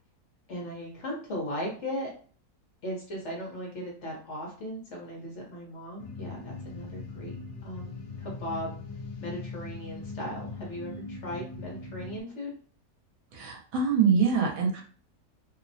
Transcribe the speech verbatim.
and I come to like it. It's just I don't really get it that often, so when I visit my mom, yeah, that's another great um, kebab, Mediterranean style. Have you ever tried Mediterranean food? Um, yeah, and